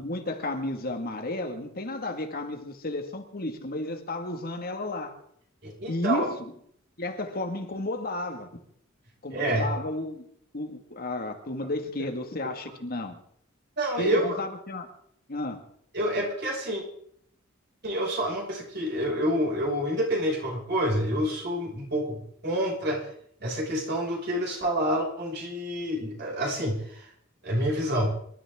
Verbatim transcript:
muita camisa amarela, não tem nada a ver com a camisa de seleção política, mas eles estavam usando ela lá. Então, e isso, de certa forma, incomodava. Incomodava é. o, o, a turma da esquerda. Ou você acha que não? Não, Ele eu... Usava assim, ah. eu... É porque, assim, eu só... Não penso que... Eu, eu, eu, independente de qualquer coisa, eu sou um pouco contra essa questão do que eles falaram de... Assim, é minha visão.